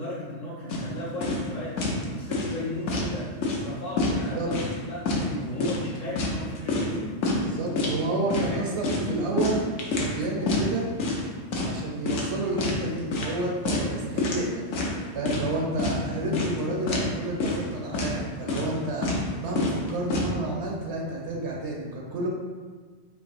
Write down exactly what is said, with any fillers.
لدرجه ان هو كان ده وقت بعد السنه دي كده رفعه لا هو مش قادر بالظبط. هو كان اصلا في الاول بيعمل كده عشان يوصلوا للحته دي. هو فاهم لو انت هدفت المره دي انت تفضل عليها، لو انت مهما فكرت مهما عملت لا انت هترجع تاني. كان كله